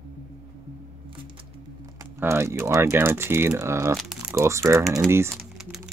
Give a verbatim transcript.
Uh, you are guaranteed uh, Ghost Rare in these.